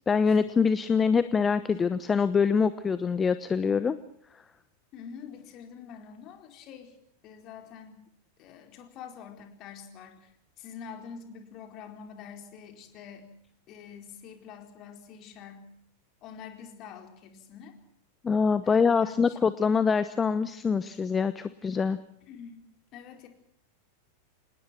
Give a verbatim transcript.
Ben yönetim bilişimlerini hep merak ediyordum. Sen o bölümü okuyordun diye hatırlıyorum. Hı hı, bitirdim ben onu. Şey e, zaten e, çok fazla ortak ders var. Sizin aldığınız gibi programlama dersi işte e, C++, C Sharp onlar biz de aldık hepsini. Aa, E, bayağı Onun aslında için kodlama dersi almışsınız siz ya. Çok güzel. evet